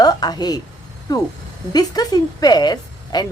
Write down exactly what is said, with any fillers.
आहे. To. Discuss in pairs and